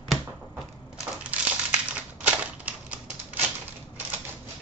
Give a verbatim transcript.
(no speech)